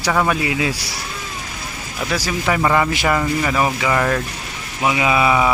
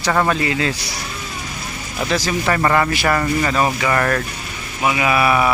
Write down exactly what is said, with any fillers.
tsaka malinis. At the same time marami siyang ano, guard, mga